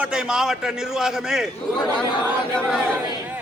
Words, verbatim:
புதுக்கோட்டை மாவட்ட நிர்வாகமே